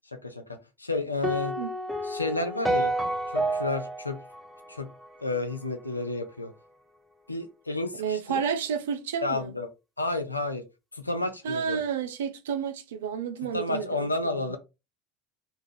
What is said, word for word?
Şaka şaka. Şey e, şeyler var ya, çöpçüler çöp çöp e, hizmetlileri yapıyor. Bir elin Ee, sıkıştı faraşla fırça mı? aldım. Hayır hayır. Tutamaç gibi böyle. Ha, şey tutamaç gibi, anladım anladım Tutamaç ne demek ondan istediğini. alalım.